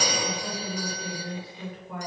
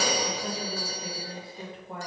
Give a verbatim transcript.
It says it was located in Stuttgart.